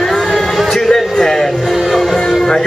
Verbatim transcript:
ชื่อเล่นแอนอายุ